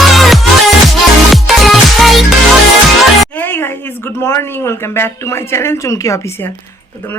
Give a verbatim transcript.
Hey guys, good morning, welcome back to my channel Chumki Official. তো তোমরা